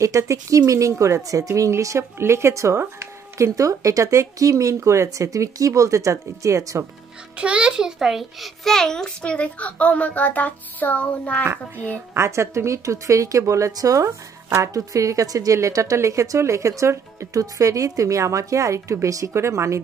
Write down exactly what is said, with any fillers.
এটাতে কি মিনিং করেছে, তুমি ইংলিশে লিখেছো কিন্তু এটাতে কি মিন করেছে, তুমি কি বলতে চেয়েছো? To the tooth fairy, thanks means like, oh my god, that's so nice of you. আচ্ছা, তুমি টুথ ফেরিকে বলেছো, আর টুথ ফেরির কাছে যে লেটারটা লিখেছো লিখেছো টুথ ফেরি তুমি আমাকে আর একটু বেশি করে মানি